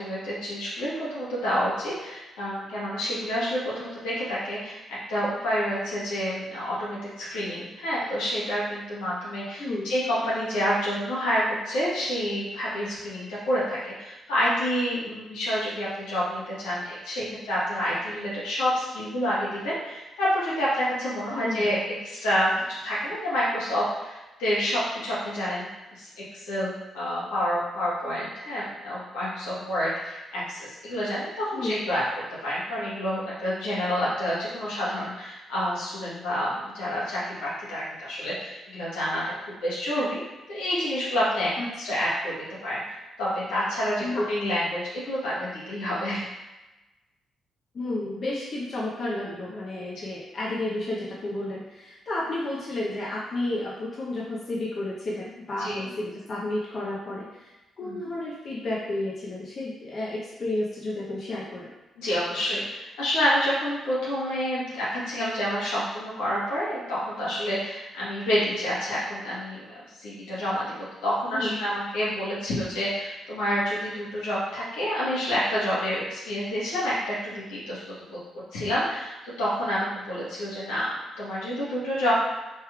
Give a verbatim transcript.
Related জিনিসগুলোই প্রথমত দেওয়া উচিত। কারণ কেননা সেগুলো আসলে প্রথমত দেখে থাকে একটা উপায় রয়েছে যে অটোমেটিক স্ক্রিনিং, হ্যাঁ? তো সেটার কিন্তু মাধ্যমে হুম, যে কোম্পানি যার জন্য হায়ার করছে সেইভাবে স্ক্রিনিংটা করে থাকে। তো আইটি উম বিষয়ে যদি আপনি জব নিতে চান, এ সেই ক্ষেত্রে আপনার আইটি রিলেটেড সব স্কিল গুলো আগে দিবেন। তারপর যদি আপনার কাছে মনে হয় হুম, যে এক্সট্রা কিছু থাকে না যে Microsoft এর সবকিছু আপনি জানেন। এস এক্সেল, আ পাওয়ার PowerPoint, হ্যাঁ? আ Microsoft Word, Access এগুলো জানেন, তখন হুম, সেগুলো এড করতে পারেন। কারণ এগুলো একটা জেনারেল একটা যেকোনো সাধারণ আ স্টুডেন্ট বা যারা চাকরি প্রার্থী তারা কিন্তু আসলে এগুলা জানাটা খুব বেশ জরুরি। তো এই জিনিসগুলো আপনি এক্সট্রা আচ্ছা। এড করে দিতে পারেন। তবে তাছাড়া যে বাহ! কোডিং ল্যাঙ্গুয়েজ এগুলো তো আগে দিতেই হবে। হুম, বেশ কিন্তু চমৎকার লাগলো। মানে জি। যে অ্যাডিং এর বিষয় যেটা আপনি বললেন। তো আপনি বলছিলেন যে আপনি আ প্রথম যখন সিভি করেছিলেন বা জি। ওই সিভিটা সাবমিট করার পরে কোন হুম। ধরনের ফিডব্যাক পেয়েছিলেন? সেই অ্যা এক্সপেরিয়েন্স টা যদি এখন শেয়ার করেন। জি, অবশ্যই। আসলে আমি যখন প্রথম এ দেখাচ্ছিলাম যে আমার সম্পূর্ণ করার পরে তখন তো আসলে আমি রেডি যে আচ্ছা এখন আমি আ সিভিটা জমা দিব। তো তখন হুম, আসলে আমাকে বলেছিল যে, "তোমার যদি দুই টো জব থাকে" আমি আসলে একটা জবের এক্সপেরিয়েন্স দিয়েছিলাম। একটা একটু দিতে ইতস্তত বোধ করছিলাম। তো তখন আমাকে বলেছিল যে, "না, তোমার যেহেতু দুই টো জব